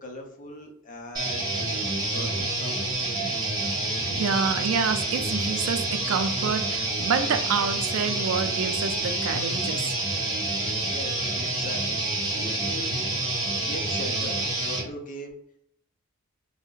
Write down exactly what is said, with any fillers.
colorful and uh, something. Yeah, yes, it gives us a comfort, but the outside world gives us the courageous. Yes, exactly. When we give shelter to game